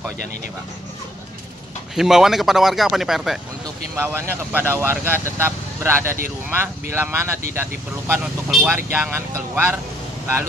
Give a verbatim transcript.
Hujan ini, Pak. Himbauannya kepada warga apa nih, Pak R T? Untuk himbauannya kepada warga tetap berada di rumah, bila mana tidak diperlukan untuk keluar jangan keluar. Lalu